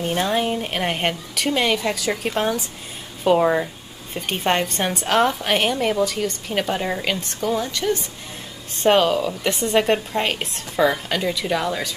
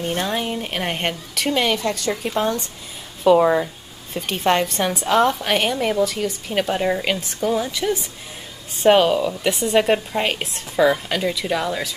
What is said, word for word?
ninety-nine, and I had two manufacturer coupons for fifty-five cents off. I am able to use peanut butter in school lunches, so this is a good price for under two dollars.